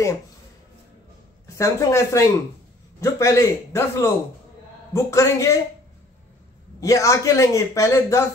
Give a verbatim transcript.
Samsung S nine जो पहले दस लोग बुक करेंगे ये आके लेंगे, पहले दस